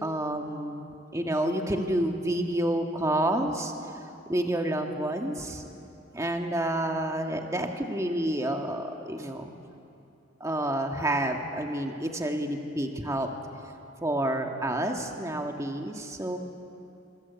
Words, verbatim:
um, you know, you can do video calls with your loved ones, and uh, that, that could really, uh, you know, uh, have, I mean, it's a really big help for us nowadays. So